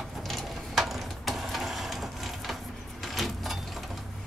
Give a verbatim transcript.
(no speech)